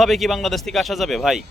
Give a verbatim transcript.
ভাবে কি বাংলাদেশ থেকে আসা যাবে ভাই?